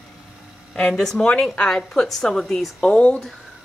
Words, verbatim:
And this morning I put some of these old